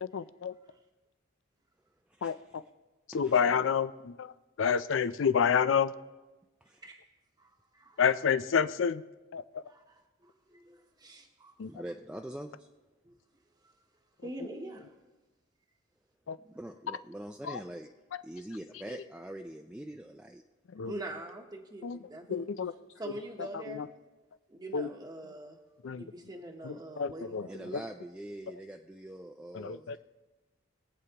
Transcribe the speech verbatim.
Trubayano, last name Trubayano, last name Simpson. Are they at the doctor's office? Yeah, yeah. But, but I'm saying, like, is he in the back already admitted or like? Nah, I don't think he's definitely. So when you go there, you know, uh, you be sitting in the uh, waiting in the lobby. Yeah, they got to do your uh,